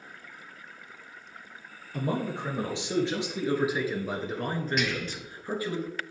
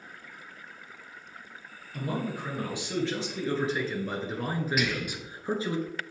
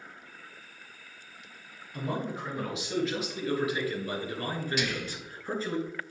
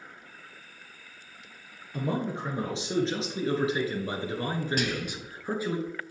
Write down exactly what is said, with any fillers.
Among the criminals so justly overtaken by the divine vengeance, Hercules